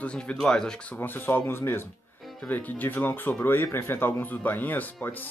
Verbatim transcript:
individuais, acho que vão ser só alguns mesmo. Deixa eu ver aqui, de vilão que sobrou aí pra enfrentar alguns dos bainhas, pode